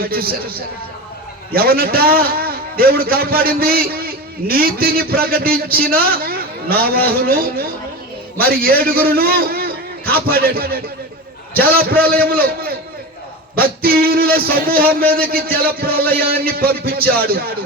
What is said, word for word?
ఎవనట దేవుడు కాపాడింది? నీతిని ప్రకటించిన నోవాహును మరి ఏడుగురును కాపాడాడు. జల ప్రళయములో భక్తిహీనుల సమూహం మీదకి జల ప్రళయాన్ని పంపించాడు.